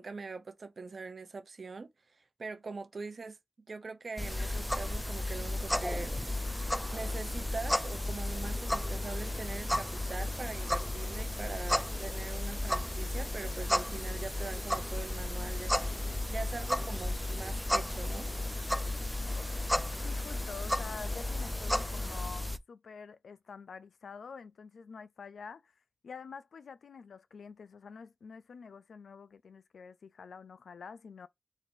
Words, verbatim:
Nunca me había puesto a pensar en esa opción, pero como tú dices, yo creo que en esos casos como que lo único que necesitas o como lo más indispensable es tener el capital para invertirle y para tener una franquicia, pero pues al final ya te dan como todo el manual, ya, ya es algo como más hecho, ¿no? Sí, justo, o sea, ya tienes todo como súper estandarizado, entonces no hay falla. Y además, pues ya tienes los clientes, o sea, no es, no es un negocio nuevo que tienes que ver si jala o no jala, sino